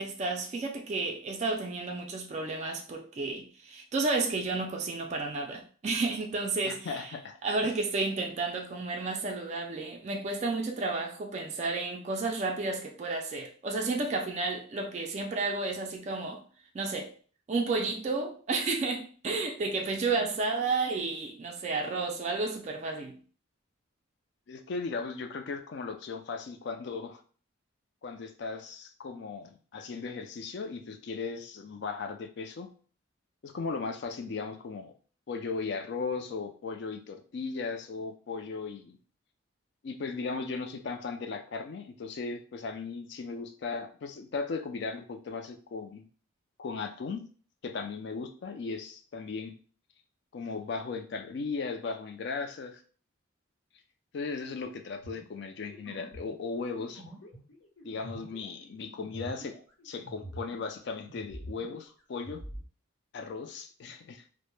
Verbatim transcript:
Estás, fíjate que he estado teniendo muchos problemas porque tú sabes que yo no cocino para nada. Entonces, ahora que estoy intentando comer más saludable, me cuesta mucho trabajo pensar en cosas rápidas que pueda hacer. O sea, siento que al final lo que siempre hago es así como, no sé, un pollito de que pechuga asada y, no sé, arroz o algo súper fácil. Es que, digamos, yo creo que es como la opción fácil cuando, cuando estás como haciendo ejercicio y pues quieres bajar de peso. Es como lo más fácil, digamos, como pollo y arroz o pollo y tortillas o pollo y... Y pues digamos, yo no soy tan fan de la carne, entonces pues a mí sí me gusta, pues trato de combinar un poquito más con, con atún, que también me gusta y es también como bajo en calorías, bajo en grasas. Entonces eso es lo que trato de comer yo en general, o, o huevos. Digamos, mi, mi comida se, se compone básicamente de huevos, pollo, arroz